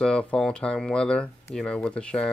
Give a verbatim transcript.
uh, fall time weather, you know, with the shadow.